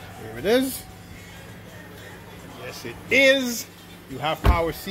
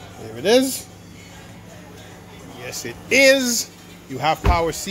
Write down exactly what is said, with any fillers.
Here it is. Yes, it is. You have power C.